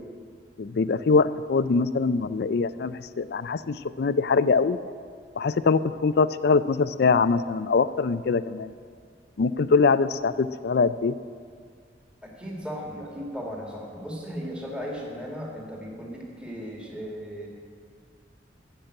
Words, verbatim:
بيبقى في وقت فاضي مثلا ولا ايه؟ عشان انا بحس انا حاسس ان الشغلانه دي حرجه قوي، وحاسس انت ممكن تكون بتقعد تشتغل اتناشر ساعه مثلا او اكتر من كده كمان. ممكن تقول لي عدد الساعات اللي بتشتغلها قد ايه؟ اكيد صاحبي، اكيد طبعا يا صاحبي. بص، هي شبه اي شغلانه، انت بيكون ليك ش-